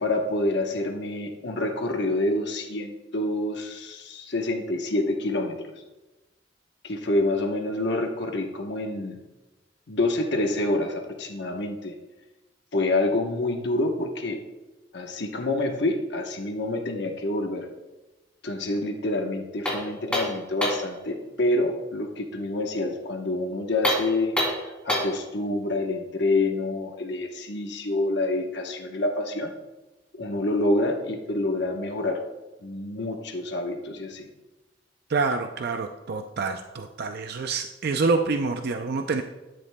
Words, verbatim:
para poder hacerme un recorrido de doscientos sesenta y siete kilómetros, que fue más o menos lo recorrí como en doce, trece horas aproximadamente. Fue algo muy duro porque así como me fui, así mismo me tenía que volver. Entonces literalmente fue un entrenamiento bastante, pero lo que tú mismo decías, cuando uno ya se acostumbra, el entreno, el ejercicio, la dedicación y la pasión, uno lo logra y pues logra mejorar muchos hábitos y así. Claro, claro, total, total. Eso es, eso es lo primordial. Uno tener